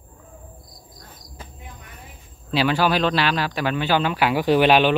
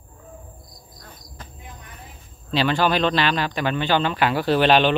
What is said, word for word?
เนี่ยมันชอบให้รดน้ำนะครับแต่มันไม่ชอบน้ำขังก็คือเวลาเรา